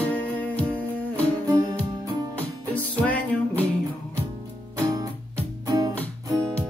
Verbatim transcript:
el sueño mío.